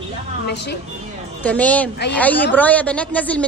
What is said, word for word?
ماشي تمام. اي برا يا بنات نازل من